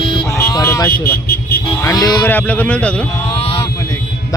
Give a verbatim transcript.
साडेपाचशेला. अंडे वगैरे आपल्याकडे मिळतात का?